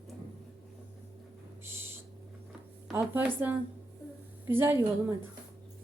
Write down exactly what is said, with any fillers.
Şşt. Alparslan. Güzel oğlum hadi.